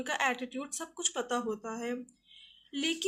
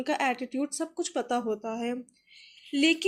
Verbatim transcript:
उनका एटीट्यूड सब कुछ पता होता है, लेकिन